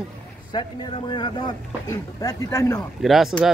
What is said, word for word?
Sete e meia da manhã, já dá perto de terminar. Graças a